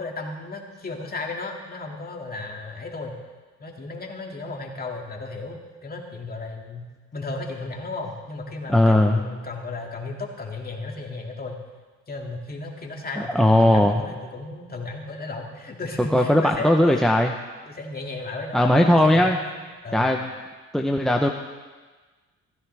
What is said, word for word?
Là tâm nó khi mà tôi sai với nó nó không có gọi là ấy tôi, nó chỉ nó nhắc nó chỉ nói một hai câu là tôi hiểu, cái nó chuyện gọi là bình thường nó chuyện ngắn đúng không, nhưng mà khi mà à. cần, cần gọi là cần nghiêm túc, cần nhẹ nhàng nó sẽ nhẹ nhàng với tôi, cho nên khi nó khi nó sai ồ cũng thường đẳng tôi để lộn tôi coi có đứa bạn tốt dữ vậy trời, tôi sẽ nhẹ nhàng lại à mấy thôi nhá trời, tự nhiên bây giờ tôi